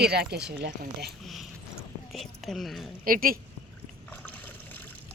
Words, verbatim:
రాకేష్ లేకుంటే ఎట్టి